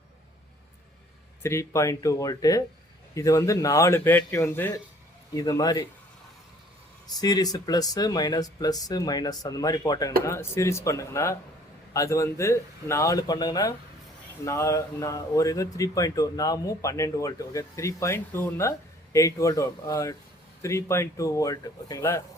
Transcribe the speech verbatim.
Three point two volt. இது வந்து நாலு பேட்டரி வந்து இது மாதிரி series plus minus plus minus அந்த மாதிரி போட்டாங்கன்னா, சீரீஸ் பண்ணுங்கன்னா அது வந்து நாலு பண்ணங்கன்னா நான் ஒரு இது த்ரீ பாயிண்ட் டூ நாமும் பன்னெண்டு volt. Okay, three point டூன்னா eight volt, three point two volt. ஓகேங்களா.